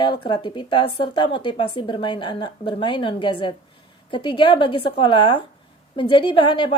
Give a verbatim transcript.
kreativitas, serta motivasi bermain anak bermain non-gadget. Ketiga, bagi sekolah, menjadi bahan evaluasi